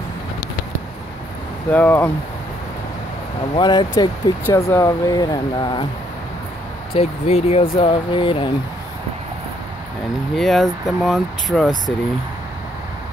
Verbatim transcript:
So um, I want to take pictures of it and uh, take videos of it, and and here's the monstrosity.